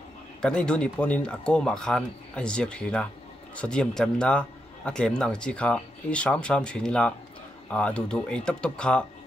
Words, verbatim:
kan ei duni ponin akoma khan an ziak thina sodium tlemna atlem nang chi kha i sham sham thinila a du du ei tap tap kha